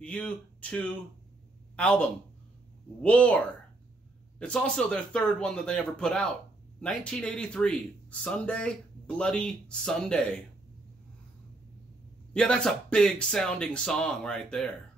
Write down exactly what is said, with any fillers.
U two album, War. It's also their third one that they ever put out. nineteen eighty-three, Sunday, Bloody Sunday. Yeah, that's a big sounding song right there.